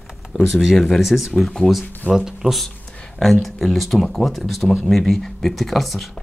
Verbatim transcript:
Esophageal varices will cause blood loss. And the stomach, what? The stomach may be peptic ulcer.